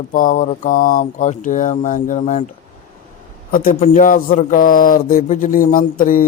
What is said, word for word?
power ਕਾਮ costume management ਅਤੇ ਪੰਜਾਬ ਸਰਕਾਰ ਦੇ ਬਿਜਲੀ ਮੰਤਰੀ